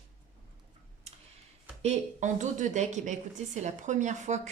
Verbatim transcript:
Et en dos de deck, eh bien, écoutez, c'est la première fois